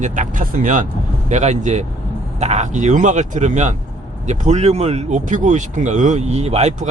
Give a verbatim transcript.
이제 딱 탔으면 내가 이제 딱 이제 음악을 틀으면 이제 볼륨을 높이고 싶은 거야. 이 와이프가